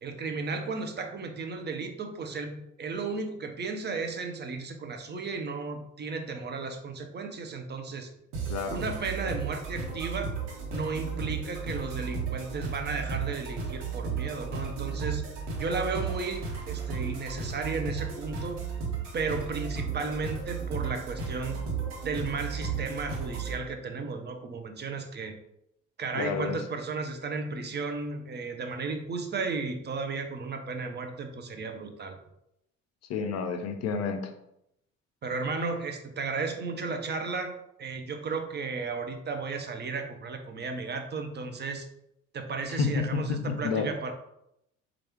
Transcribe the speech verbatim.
El criminal cuando está cometiendo el delito, pues él, él lo único que piensa es en salirse con la suya y no tiene temor a las consecuencias. Entonces, claro, una pena de muerte activa no implica que los delincuentes van a dejar de delinquir por miedo, ¿no? Entonces, yo la veo muy este, innecesaria en ese punto, pero principalmente por la cuestión del mal sistema judicial que tenemos, ¿no? Como mencionas que caray, claro, cuántas personas están en prisión eh, de manera injusta y todavía con una pena de muerte, pues sería brutal. Sí, no, definitivamente. Pero hermano, este, te agradezco mucho la charla. Eh, yo creo que ahorita voy a salir a comprarle comida a mi gato, entonces, ¿te parece si dejamos esta plática para